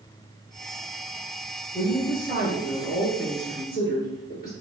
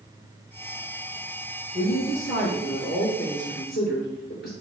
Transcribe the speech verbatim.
When you decided with all things considered, it was